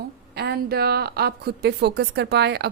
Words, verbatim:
and uh, आप खुद पे फोकस कर पाए,